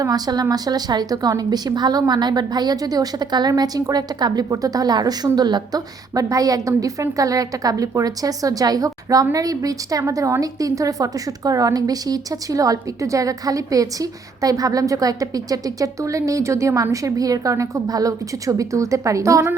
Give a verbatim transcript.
মাশাআল্লাহ মাশাআল্লাহ শাড়ি তোকে অনেক বেশি ভালো মানায়, বাট ভাইয়া যদি ওর সাথে কালার ম্যাচিং করে একটা কাবলি পরতো তাহলে আরও সুন্দর লাগতো, বাট ভাই একদম ডিফারেন্ট কালারের একটা কাবলি পরেছে। সো যাই হোক, রমনার এই ব্রিজটা আমাদের অনেক দিন ধরে ফটোশ্যুট করার অনেক বেশি ইচ্ছা ছিল, অল্প একটু জায়গা খালি পেয়েছি, তাই ভাবলাম যে কয়েকটা পিকচার টিকচার তুলে নেই, যদিও মানুষের ভিড়ের কারণে খুব ভালো কিছু ছবি তুলতে পারি।